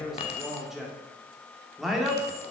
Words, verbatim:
Line up.